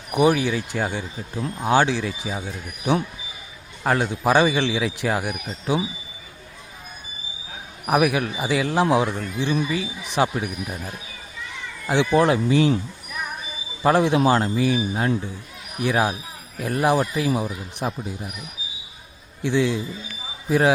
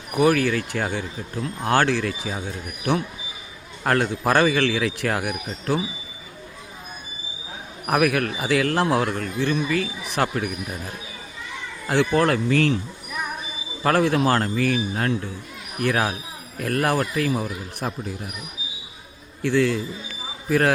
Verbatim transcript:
கோழி இறைச்சியாக இருக்கட்டும், ஆடு இறைச்சியாக இருக்கட்டும், அல்லது பறவைகள் இறைச்சியாக இருக்கட்டும், அவைகள் அதையெல்லாம் அவர்கள் விரும்பி சாப்பிடுகின்றனர். அதுபோல் மீன், பலவிதமான மீன், நண்டு, இறால் எல்லாவற்றையும் அவர்கள் சாப்பிடுகிறார்கள். இது பிற